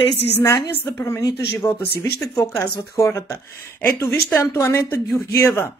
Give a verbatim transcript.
тези знания, за да промените живота си. Вижте какво казват хората. Ето, вижте Антоанета Георгиева.